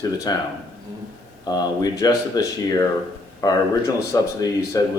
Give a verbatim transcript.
to the town. Mm-hmm. uh, we adjusted this year. Our original subsidy said was